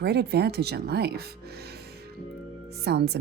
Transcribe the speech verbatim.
great advantage in life. Sounds